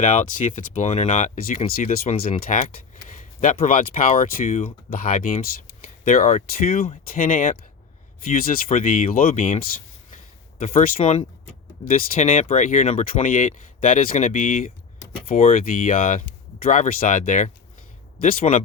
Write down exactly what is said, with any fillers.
out, see if it's blown or not. As you can see, this one's intact. That provides power to the high beams. There are two ten amp fuses for the low beams. The first one, this ten amp right here, number twenty-eight, that is going to be for the uh, driver's side there. This one